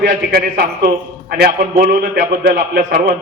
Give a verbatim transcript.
या ठिकाणी सांगतो आणि आपण बोलवलं त्याबद्दल आपल्या सर्वांचं